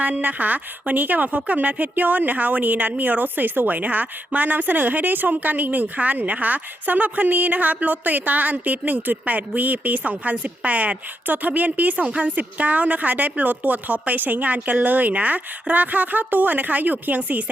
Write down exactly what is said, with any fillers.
นะคะวันนี้กลับมาพบกับนัทเพชรยนต์นะคะวันนี้นัทมีรถสวยๆนะคะมานำเสนอให้ได้ชมกันอีกหนึ่งคันนะคะสำหรับคันนี้นะคะรถ Toyota Altis หนึ่งจุดแปด วี ปี สองพันสิบแปด จดทะเบียนปี สองพันสิบเก้า นะคะได้เป็นรถตัวท็อปไปใช้งานกันเลยนะราคาค่าตัวนะคะอยู่เพียง สี่